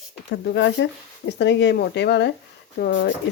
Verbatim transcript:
कद्दूकस इस तरह के मोटे वाले तो